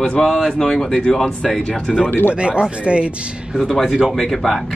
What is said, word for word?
As well as knowing what they do on stage, you have to know what they do what they off stage, because otherwise you don't make it back.